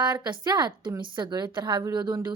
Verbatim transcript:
कसे आहात तुम्ही सगळे? तर हा व्हिडिओ दोन दिवस